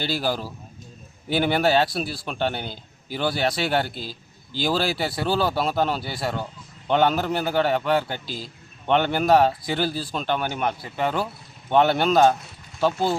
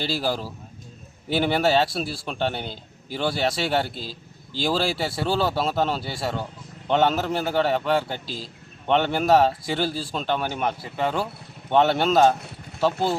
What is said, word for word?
ఏడీ గారు దీని మీద యాక్షన్ తీసుకుంటానని ఈరోజు ఎస్ఐ గారికి ఎవరైతే చెరువులో దొంగతనం చేశారో వాళ్ళందరి మీద కూడా ఎఫ్ఐఆర్ కట్టి వాళ్ళ మీద చర్యలు తీసుకుంటామని మాకు చెప్పారు. వాళ్ళ మీద తప్పు